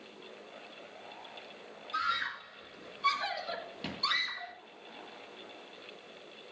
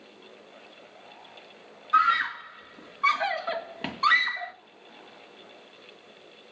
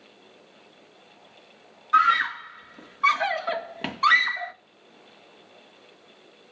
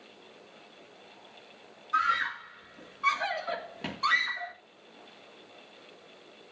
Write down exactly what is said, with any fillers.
(no speech)